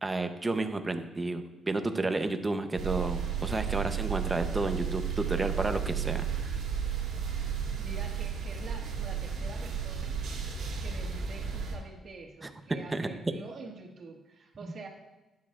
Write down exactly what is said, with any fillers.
eh, yo mismo aprendí viendo tutoriales en YouTube más que todo. Vos sabes que ahora se encuentra de todo en YouTube, tutorial para lo que sea. Mira que, que es la, la tercera persona que me dice justamente eso, que aprendió en YouTube. O sea,